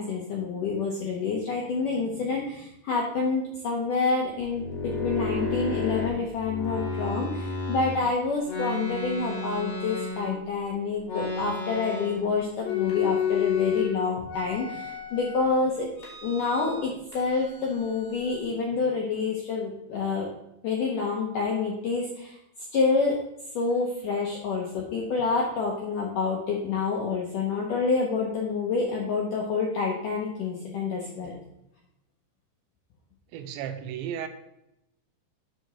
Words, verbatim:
since the movie was released. I think the incident happened somewhere in between nineteen eleven, if I'm not wrong. But I was wondering about this Titanic after I rewatched the movie after a very long time, because now itself the movie, even though released a uh, very long time, it is still so fresh. Also, people are talking about it now. Also, not only about the movie, about the whole Titanic incident as well. Exactly.